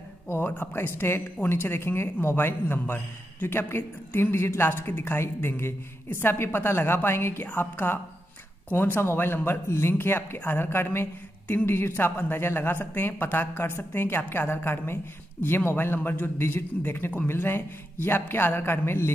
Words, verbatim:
और आपका स्टेट और नीचे देखेंगे मोबाइल नंबर, जो कि आपके तीन डिजिट लास्ट के दिखाई देंगे। इससे आप ये पता लगा पाएंगे कि आपका कौन सा मोबाइल नंबर लिंक है आपके आधार कार्ड में। तीन डिजिट से आप अंदाजा लगा सकते हैं, पता कर सकते हैं कि आपके आधार कार्ड में ये मोबाइल नंबर जो डिजिट देखने को मिल रहे हैं ये आपके आधार कार्ड में लिंक